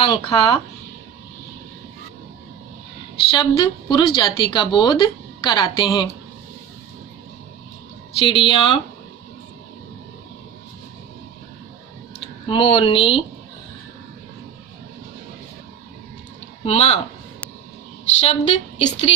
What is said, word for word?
पंखा। शब्द पुरुष जाति का बोध कराते हैं। चिड़िया, मोरनी, माँ। शब्द स्त्री